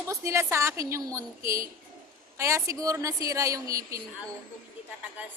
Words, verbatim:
Ubos nila sa akin yung mooncake. Kaya siguro nasira yung ngipin ko. Kung hindi tatagal